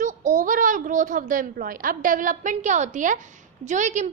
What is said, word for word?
To overall growth of the employ. अब development क्या होती है, जो एक